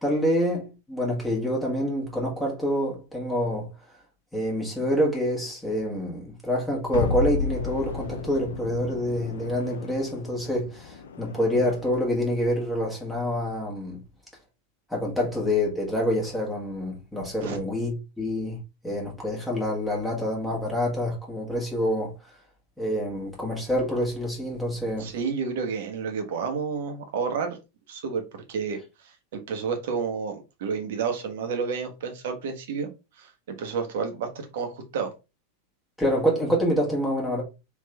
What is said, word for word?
Darle, bueno, es que yo también conozco harto, tengo eh, mi suegro que es, em, trabaja en Coca-Cola y tiene todos los contactos de los proveedores de, de grandes empresas, entonces nos podría dar todo lo que tiene que ver relacionado a, mm, a contactos de, de trago, ya sea con, no sé, algún whisky, eh, nos puede dejar la- las latas más baratas como precio em, comercial, por decirlo así, entonces, Sí, yo creo que en lo que podamos ahorrar, súper, porque el presupuesto, como los invitados son más de lo que habíamos pensado al principio, el presupuesto va va a estar como ajustado. claro, ¿en cuánto, en cuánto invitados tenemos más o menos ahora?